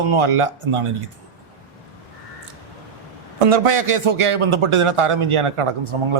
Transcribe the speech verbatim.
ഒന്നും അല്ല എന്നാണ് എനിക്ക് തോന്നുന്നത്. ഇപ്പം നിർഭയ കേസൊക്കെയായി ബന്ധപ്പെട്ട് ഇതിനെ താരതമ്യം ചെയ്യാനൊക്കെ അടക്കം ശ്രമങ്ങൾ